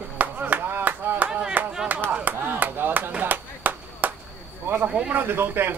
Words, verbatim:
さあ小川ちゃんだ。小川さんホームランで同点。